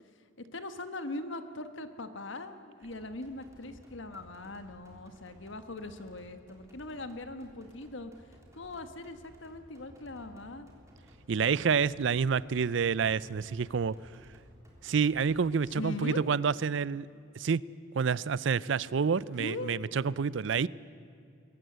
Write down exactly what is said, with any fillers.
Están usando al mismo actor que el papá y a la misma actriz que la mamá, no, o sea, qué bajo presupuesto. ¿Por qué no me cambiaron un poquito? ¿Cómo va a ser exactamente igual que la mamá? Y la hija es la misma actriz de la S, así que es como... Sí, a mí como que me choca un poquito cuando hacen el... Sí, cuando hacen el flash forward, me, me, me choca un poquito. La